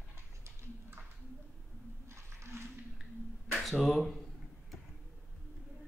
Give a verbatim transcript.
So